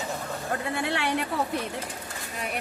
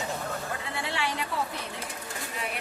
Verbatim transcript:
ഉടനെ തന്നെ ലൈനൊക്കെ ഓഫ് ചെയ്ത്